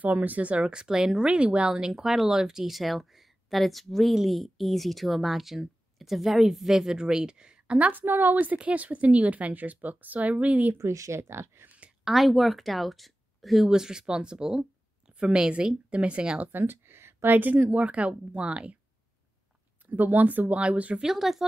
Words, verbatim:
performances are explained really well and in quite a lot of detail that it's really easy to imagine. It's a very vivid read, and that's not always the case with the New Adventures books, so I really appreciate that. I worked out who was responsible for Maisie, the missing elephant, but I didn't work out why. But once the why was revealed, I thought